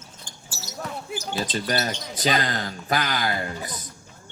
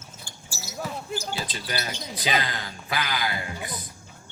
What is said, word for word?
Gets it back. Chan fires.